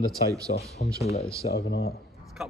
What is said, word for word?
The tape's off. I'm just gonna let it set overnight.